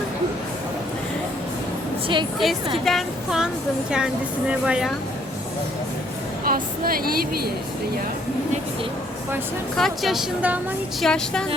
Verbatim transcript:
Şey, eskiden fandım kendisine bayağı. Aslında iyi bir yeri ya. Ne bileyim. Başka kaç yaşında ama hiç yaşlanmadı.